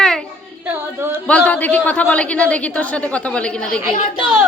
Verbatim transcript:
বল তো দেখি কথা বলে কিনা দেখি তোর সাথে কথা বলে কিনা দেখি